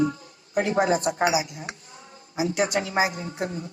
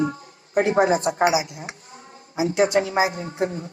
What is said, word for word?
कढीपाल्याचा काढा घ्या आणि त्याच्याने मायग्रेन कमी होते.